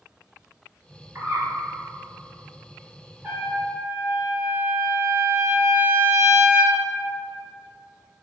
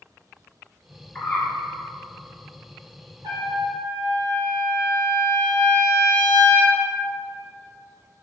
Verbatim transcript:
(no speech)